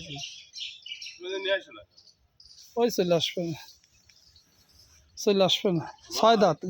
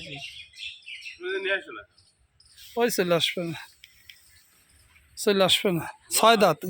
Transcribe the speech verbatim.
ওই চলে আসবে না, চলে আসবে না, ছয় দাঁত